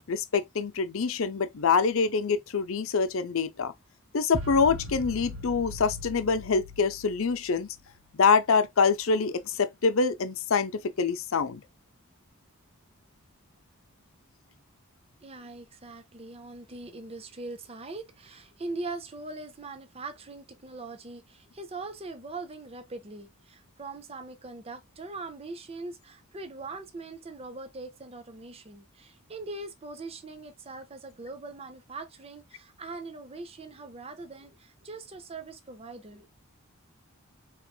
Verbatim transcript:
respecting tradition but validating it through research and data. This approach can lead to sustainable healthcare solutions that are culturally acceptable and scientifically sound. Yeah, exactly. On the industrial side, India's role as manufacturing technology is also evolving rapidly. From semiconductor ambitions to advancements in robotics and automation, India is positioning itself as a global manufacturing and innovation hub rather than just a service provider.